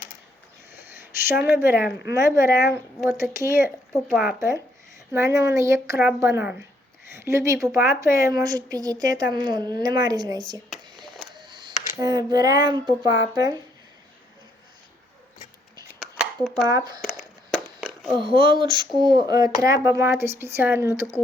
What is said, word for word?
Що ми беремо? Ми беремо отакі попапи. У мене вони є краб-банан. Любі попапи можуть підійти, там, ну, нема різниці. Беремо попапи. Попап. Голочку треба мати спеціальну таку